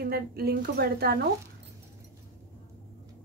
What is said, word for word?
కింద లింక్ పెడతాను.